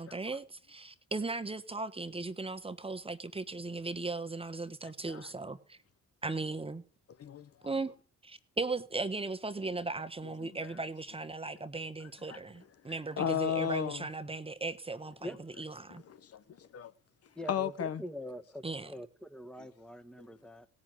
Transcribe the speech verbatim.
on Threads, it's not just talking because you can also post like your pictures and your videos and all this other stuff too. So, I mean, mm, it was again, it was supposed to be another option when we everybody was trying to like abandon Twitter. Remember, because everybody was trying Oh, to abandon X at one point yep. because of Elon. Yeah, it was okay. definitely a, a, Yeah. a Twitter rival. I remember that.